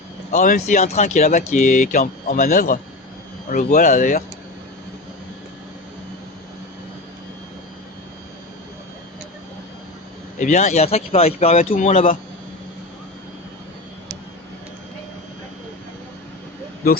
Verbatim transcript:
Or même s'il y a un train qui est là-bas qui est, qui est en, en manœuvre, on le voit là d'ailleurs. Eh bien il y a un train qui peut, qui peut arriver à tout moment là-bas. Donc